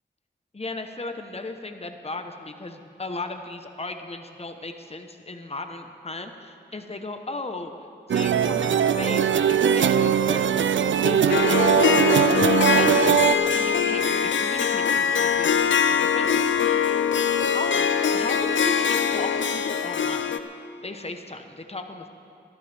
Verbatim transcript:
Yeah, and I feel like another thing that bothers me, because a lot of these arguments don't make sense in modern time, is they go, "Oh, planes come into space, but the space is still is still communicating, and communicate it communicates with other things." Because how how many people just talk to people online? They FaceTime, they talk on the